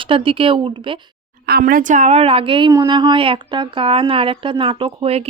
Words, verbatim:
দশটার দিকে উঠবে। আমরা যাওয়ার আগেই মনে হয় একটা গান আর একটা নাটক হয়ে